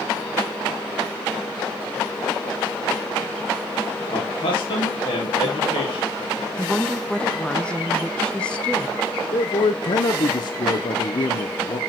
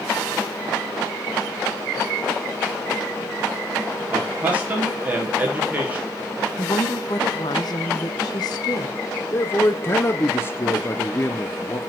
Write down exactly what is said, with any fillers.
Custom and education. I wondered what it was on which he stood. To avoid cannot be destroyed by the whim of what